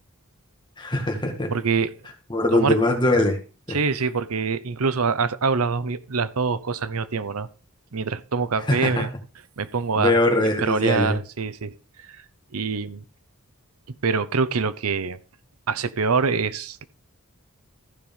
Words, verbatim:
Porque Por donde tomar, más duele. sí, sí, porque incluso ha- hago las dos, mi- las dos cosas al mismo tiempo, ¿no? Mientras tomo café me, me pongo a Veo redes scrollear, sociales. sí, sí. Y, pero creo que lo que hace peor es